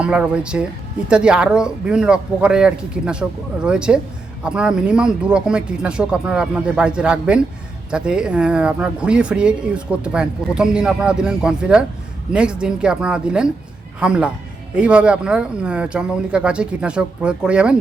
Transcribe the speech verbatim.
আমলা রয়েছে ইত্যাদি আরও বিভিন্ন প্রকারের আর কি কীটনাশক রয়েছে। আপনারা মিনিমাম দু রকমের কীটনাশক আপনারা আপনাদের বাড়িতে রাখবেন, যাতে আপনারা ঘুরিয়ে ফিরিয়ে ইউজ করতে পারেন। প্রথম দিন আপনারা দিলেন কনফিডার, নেক্সট দিনকে আপনারা দিলেন হামলা। এইভাবে আপনারা চন্দ্রমল্লিকা গাছে কীটনাশক প্রয়োগ করে যাবেন।